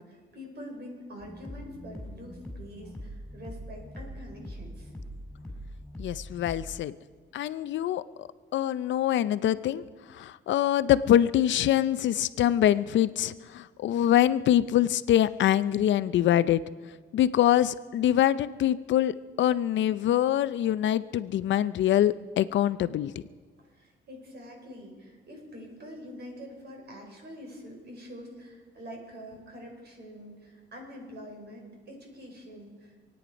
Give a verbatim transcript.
People win arguments but lose peace, respect, and connections. Yes, well said. And you uh, know another thing? Uh, the politician system benefits when people stay angry and divided, because divided people uh, never unite to demand real accountability. Exactly. If people united for actual issue, issues like uh, corruption, unemployment, education,